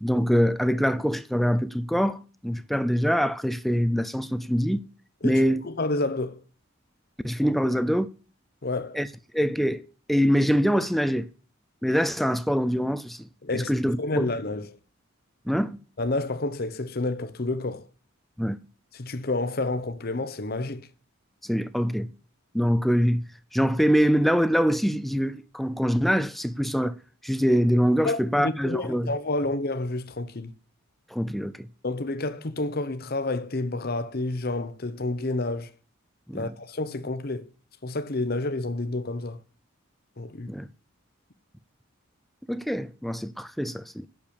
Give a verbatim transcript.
Donc, euh, avec la course, je travaille un peu tout le corps. Donc, je perds déjà. Après, je fais de la séance dont tu me dis. Et mais tu finis par des abdos. Je finis par les abdos. Ouais. Et, okay. Et, mais j'aime bien aussi nager. Mais là, c'est un sport d'endurance aussi. Est-ce que je devrais... la nage. Hein? La nage, par contre, c'est exceptionnel pour tout le corps. Ouais. Si tu peux en faire en complément, c'est magique. C'est ok. Donc, euh, j'en fais. Mais là, là aussi, j'y vais, quand, quand je nage, c'est plus euh, juste des, des longueurs. Je ne fais pas. Genre, euh... t'envoies à longueur, juste tranquille. Tranquille, ok. Dans tous les cas, tout ton corps, il travaille. Tes bras, tes jambes, ton gainage. La natation, c'est complet. C'est pour ça que les nageurs, ils ont des dos comme ça. Ouais. Ok, bon, c'est parfait ça.